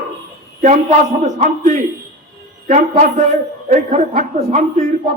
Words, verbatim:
campus হবে শান্তি, ক্যাম্পাসে এইখানে থাকবে শান্তির